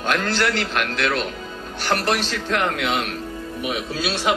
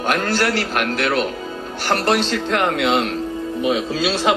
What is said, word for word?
완전히 반대로 한 번 실패하면 뭐 금융사